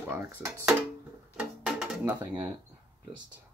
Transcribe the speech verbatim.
box. It's nothing in it, just